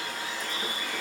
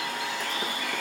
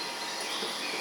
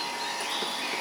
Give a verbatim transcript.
(no speech)